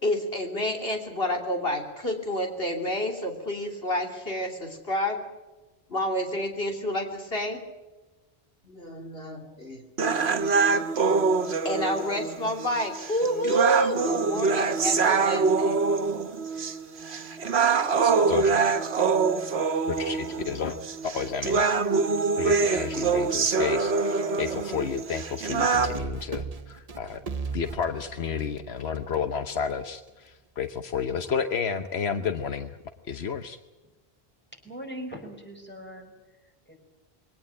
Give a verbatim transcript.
It's a May Answer, what I go by Cooking with A May. So please like, share, subscribe. Mama, is there anything else you would like to say? No, nothing. And I rest my mic. Do I move like sidewalks? Am I old like old folks? Do I move it closer? Thankful for you. Thankful for you continuing to uh, be a part of this community and learn and grow alongside us. Grateful for you. Let's go to A M. A M, good morning. Is yours. Morning from Tucson.